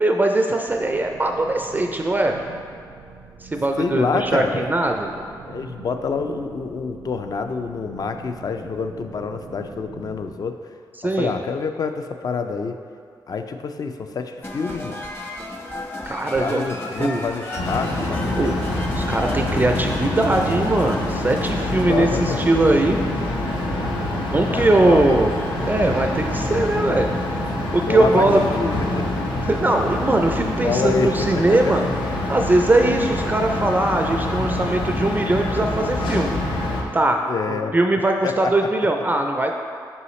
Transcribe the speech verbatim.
Meu, mas essa série aí é pra adolescente, não é? Esse bagulho do, do Sharknado. Eles botam lá um, um tornado no mar que sai jogando tubarão na cidade toda, comendo os outros. Sim. Eu falei, ah, quero ver qual é dessa parada aí. Aí, tipo assim, são sete filmes. Cara, os caras têm criatividade, hein, mano? Sete filmes nesse estilo aí. Não que eu... É, vai ter que ser, né, velho? O que eu falo... Não, mano, eu fico pensando no cinema, às vezes é isso, os caras falam, ah, a gente tem um orçamento de um milhão e precisa fazer filme. Tá, o filme vai custar dois milhões. Ah, não vai...